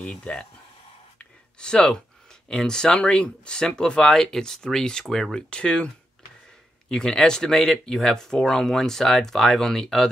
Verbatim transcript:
need that. So, in summary, simplify it, it's three square root two. You can estimate it. You have four on one side, five on the other.